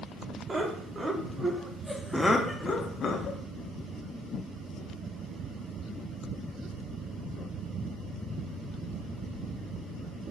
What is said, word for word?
(no speech)